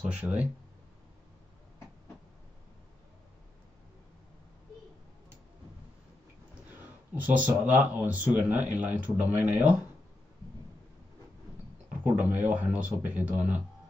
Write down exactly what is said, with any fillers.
socially. soo socdaa oo suganaa ilaa intuu dhameynayo markuu dhameeyo waxa noo soo bixi doonaa